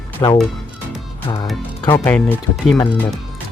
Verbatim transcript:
เราเข้าไปในจุดที่มันแบบ